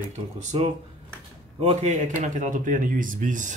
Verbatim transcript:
avec ton Kosovo. Ok, aqui nós temos a U S Bs